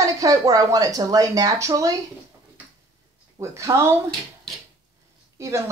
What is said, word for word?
kind of coat where I want it to lay naturally with comb, even